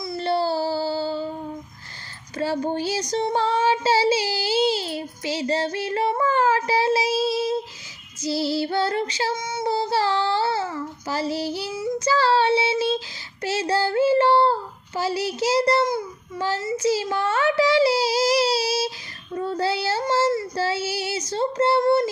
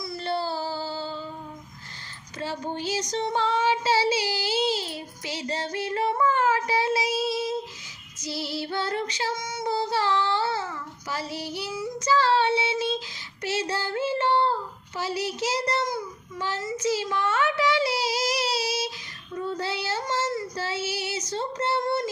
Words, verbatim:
ప్రభు యేసు మాటలే పెదవిలో మాటలై జీవవృక్షంబుగా ఫలించాలని పెదవిలో పలికెదం మంచి మాటలే హృదయమంత యేసు ప్రభుని